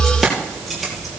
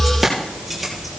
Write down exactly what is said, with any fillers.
(no speech)